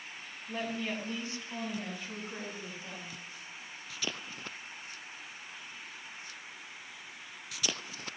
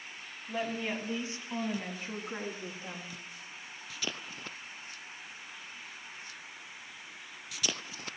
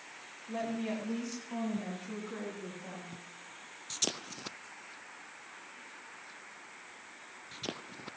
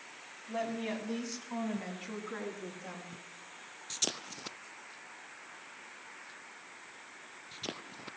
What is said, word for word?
Let me at least ornament your grave with them.